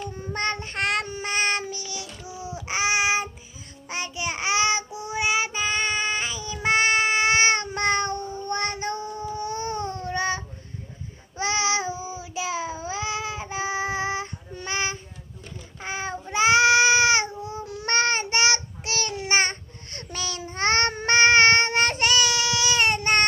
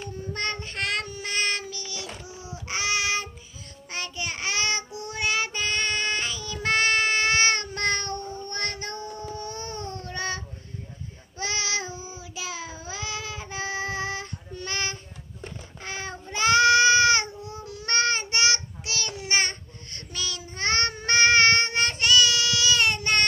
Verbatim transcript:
Marhamamituan pada aku lana imam wa nura wa huda wa rahmah Allahumma dakina min